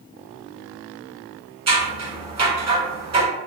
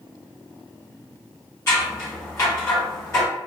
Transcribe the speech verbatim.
(no speech)